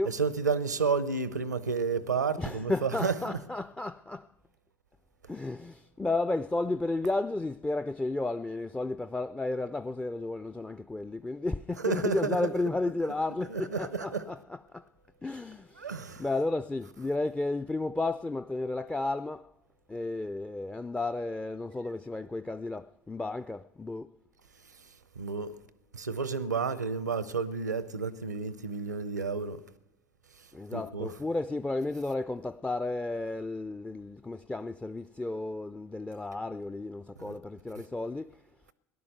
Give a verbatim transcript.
E se non ti danno i soldi prima che parti, come fai? Beh, vabbè, i soldi per il viaggio si spera che ce li ho almeno, i soldi per fare... Beh, in realtà forse hai ragione, non sono anche quelli, quindi devi andare prima a ritirarli. Beh, allora sì, direi che il primo passo è mantenere la calma e andare, non so dove si va in quei casi là, in banca, boh. Boh. Se fosse in banca, io in banca ho il biglietto, datemi venti milioni di euro. Esatto, oh. Oppure sì, probabilmente dovrei contattare il, il, come si chiama, il servizio dell'erario lì, non so cosa, per ritirare i soldi.